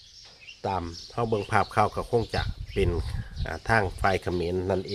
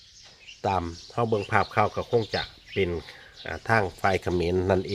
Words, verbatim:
ตามเฮาเบิ่งภาพข่าวก็คงจะเป็นทางฝ่ายเขมรนั่นเอง